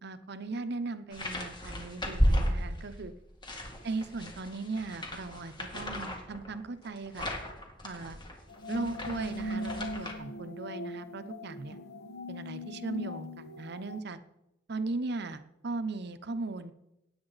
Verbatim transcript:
อ่า ขออนุญาตแนะนำไปในทางนี้ดูนะคะ ก็คือในส่วนตอนนี้เนี่ย เราอาจจะต้องทำความเข้าใจกับ อ่า โลกด้วยนะคะ แล้วก็ตัวของคุณด้วยนะคะ เพราะทุกอย่างเนี่ยเป็นอะไรที่เชื่อมโยงกันนะคะ เนื่องจากตอนนี้เนี่ยก็มีข้อมูล